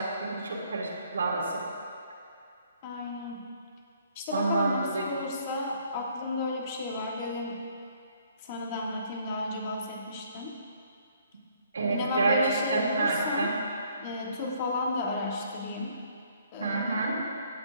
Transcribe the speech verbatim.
çok karışık maalesef. Aynen. İşte bakalım nasıl olursa, aklımda öyle bir şey var. Dedim sana da anlatayım, daha önce bahsetmiştim. Evet, yine ben böyle şey yaparsam e, tur falan da araştırayım. E,